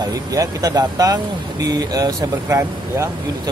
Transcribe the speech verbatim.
Baik ya, kita datang di uh, cybercrime ya, unit